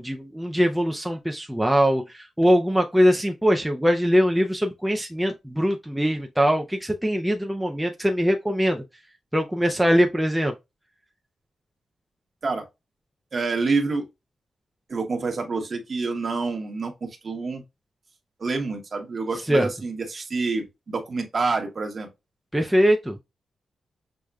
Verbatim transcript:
de um de evolução pessoal, ou alguma coisa assim, poxa, eu gosto de ler um livro sobre conhecimento bruto mesmo e tal. O que que você tem lido no momento que você me recomenda para eu começar a ler, por exemplo? Cara, é, livro, eu vou confessar para você que eu não, não costumo ler muito, sabe? Eu gosto de, assim, de assistir documentário, por exemplo. Perfeito.